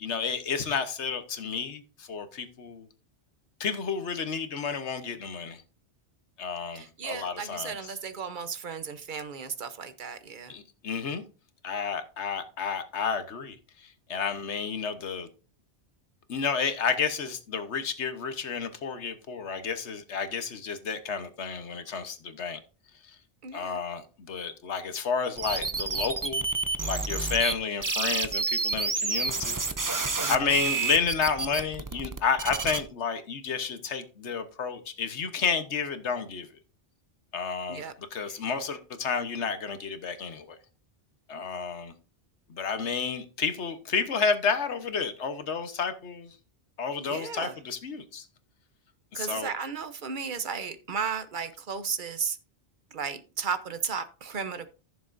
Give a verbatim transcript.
You know, it, it's not set up to me for people. People who really need the money won't get the money. Um, yeah, a lot of like times. You said, unless they go amongst friends and family and stuff like that. Yeah. Mm-hmm. I I I I agree, and I mean, you know, the, you know, it, I guess it's the rich get richer and the poor get poorer. I guess it's I guess it's just that kind of thing when it comes to the bank. Mm-hmm. Uh, but like as far as like the local, like your family and friends and people in the community, I mean, lending out money, you, I, I think like you just should take the approach. If you can't give it, don't give it. Um, yep. Because most of the time you're not gonna get it back anyway. Um, but I mean, people people have died over that, over those type of over those yeah. type of disputes. Because so, like, I know for me, it's like my like closest, like top of the top, creme of the